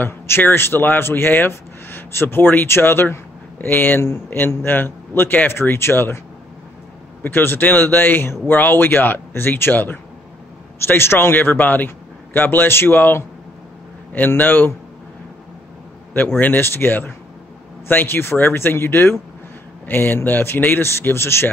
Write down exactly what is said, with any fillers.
cherish the lives we have, support each other, and and uh, look after each other. Because at the end of the day, we're all we got is each other. Stay strong, everybody. God bless you all, and know that we're in this together. Thank you for everything you do, and uh, if you need us, give us a shout.